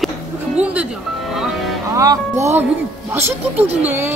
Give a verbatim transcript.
모으면 되지. 아, 아, 와, 여기 마실 것도 주네.